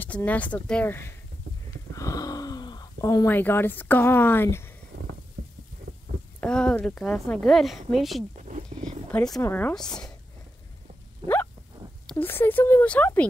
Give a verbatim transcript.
There's a nest up there. Oh my god, it's gone. Oh, that's not good. Maybe we should put it somewhere else. No, it looks like somebody was hopping.